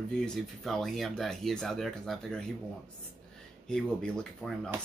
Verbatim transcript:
reviews if you follow him that he is out there, because I figure he wants he will be looking for him also.